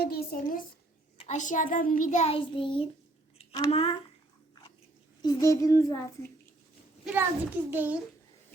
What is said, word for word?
İzlediyseniz aşağıdan bir daha izleyin. Ama izlediniz zaten. Birazcık izleyin.